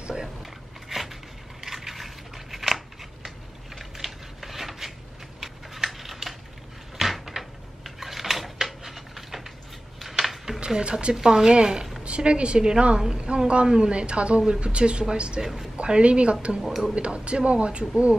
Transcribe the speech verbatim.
있어요. 제 자취방에 실외기실이랑 현관문에 자석을 붙일 수가 있어요. 관리비 같은 거 여기다 찝어가지고